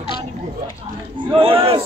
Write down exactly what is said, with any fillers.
Yes.